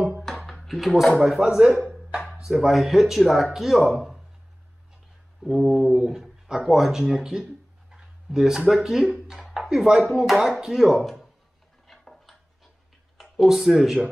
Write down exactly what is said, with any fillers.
O que, que você vai fazer? Você vai retirar aqui, ó, o, a cordinha aqui desse daqui e vai plugar aqui, ó. Ou seja,